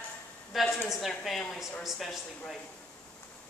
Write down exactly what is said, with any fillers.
veterans and their families are especially grateful.